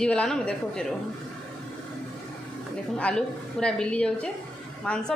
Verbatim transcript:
गलान मुझे देखा देखो आलू पूरा बिली जाऊे मांस